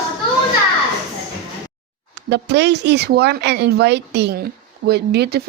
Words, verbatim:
The place is warm and inviting, with beautiful